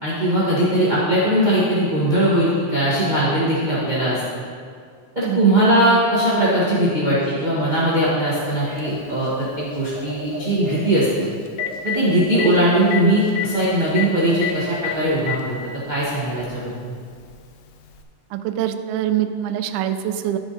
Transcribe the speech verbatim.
आणि किंवा कधीतरी आपल्याकडून काहीतरी गोंधळ होईल की काय अशी घालमेल देखील आपल्याला असते. तर तुम्हाला कशा प्रकारची भीती वाटते किंवा मनामध्ये आपल्या असतं ना, की अ, प्रत्येक गोष्टीची एक भीती असते. तर ती भीती ओलांडून तुम्ही असा एक नवीन परिचय कशाप्रकारे उभा करता? तर काय सांगाल याच्याबद्दल? अगोदर तर मी तुम्हाला शाळेचं सुद्धा